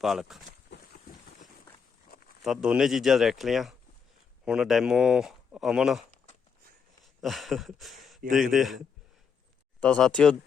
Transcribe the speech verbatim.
ਪਾਲਕ। ਤਾਂ ਦੋਨੇ ਚੀਜ਼ਾਂ ਦੇਖ ਲਈਆਂ, ਹੁਣ ਡੈਮੋ ਅਮਨ ਦੇਖਦੇ। ਤਾਂ ਸਾਥੀਓ